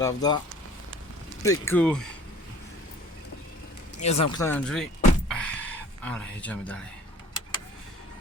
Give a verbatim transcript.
Prawda? Pyku. Nie zamknąłem drzwi, ale jedziemy dalej.